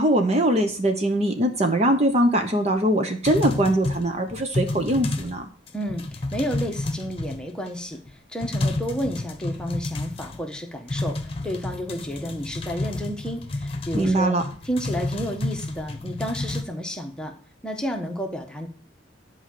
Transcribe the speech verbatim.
我没有类似的经历，那怎么让对方感受到说我是真的关注他们，而不是随口应付呢？嗯，没有类似经历也没关系，真诚的多问一下对方的想法或者是感受，对方就会觉得你是在认真听。比如说，听起来挺有意思的，你当时是怎么想的？那这样能够表达